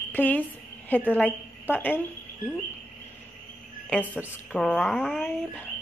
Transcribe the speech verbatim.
Please hit the like button and subscribe.